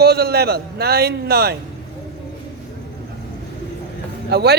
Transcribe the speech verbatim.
Level nine nine. A very